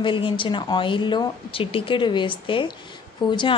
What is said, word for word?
వెలిగించిన ఆయిల్లో చిటికెడు వేస్తే పూజ